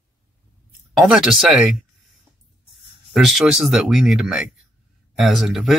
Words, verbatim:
All that to say, there's choices that we need to make as individuals.